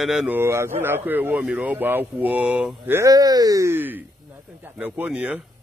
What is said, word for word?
No, as soon as I could warm me, oh, hey, no,